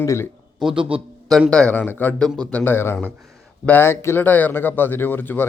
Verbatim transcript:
ഫ്രണ്ടിൽ പുതു പുത്തൻ ടയറാണ്, കടും പുത്തൻ ടയറാണ്. ബാക്കിലെ ടയറിൻ്റെ കപ്പാസിറ്റിയെ കുറിച്ച് പറയാം.